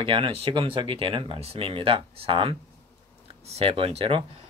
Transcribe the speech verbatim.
하는 시금석이 되는 말씀입니다. 삼. 세 번째로